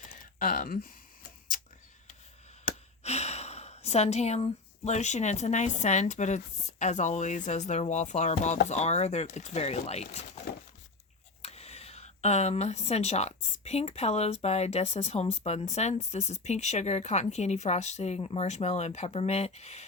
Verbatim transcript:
um, suntan lotion. It's a nice scent, but it's, as always, as their wallflower bulbs are, they're, it's very light. Um, scent shots. Pink Pillows by Dessa's Homespun Scents. This is pink sugar, cotton candy frosting, marshmallow, and peppermint.